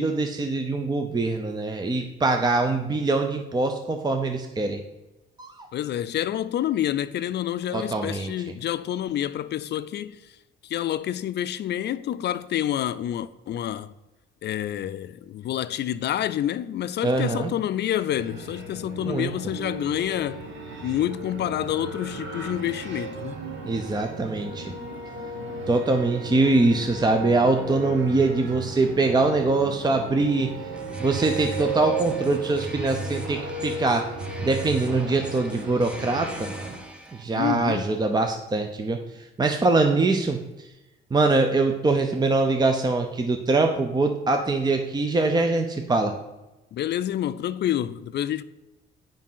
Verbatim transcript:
eu decidir de um governo, né? E pagar um bilhão de impostos conforme eles querem. Pois é, gera uma autonomia, né? Querendo ou não, gera Totalmente. uma espécie de, de autonomia para a pessoa que, que aloca esse investimento. Claro que tem uma, uma, uma é, volatilidade, né? Mas só de ter uhum. essa autonomia, velho, só de ter essa autonomia muito. Você já ganha muito comparado a outros tipos de investimento, né? Exatamente. Totalmente isso, sabe? A autonomia de você pegar o negócio, abrir, você tem total controle dos seus finanças, você tem que ficar dependendo o dia todo de burocrata, já uhum. ajuda bastante, viu? Mas falando nisso, mano, eu tô recebendo uma ligação aqui do trampo, vou atender aqui e já já a gente se fala. Beleza, irmão, tranquilo. Depois a gente